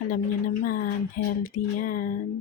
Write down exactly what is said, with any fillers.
Alam niyo naman, healthy yan.